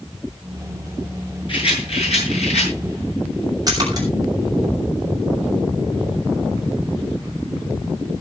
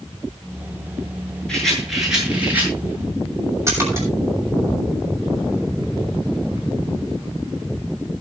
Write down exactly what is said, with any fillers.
(no speech)